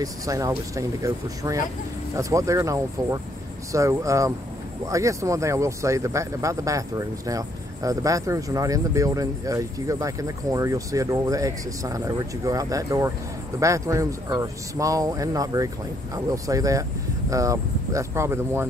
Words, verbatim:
Saint Augustine to go for shrimp. That's what they're known for. So um, well, I guess the one thing I will say the about the bathrooms now, uh, the bathrooms are not in the building. Uh, if you go back in the corner, you'll see a door with an exit sign over it. You go out that door. The bathrooms are small and not very clean. I will say that. Uh, that's probably the one